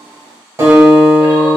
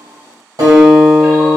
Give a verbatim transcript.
(no speech)